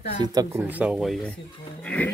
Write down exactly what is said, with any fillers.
Santa Cruz, Hawaii.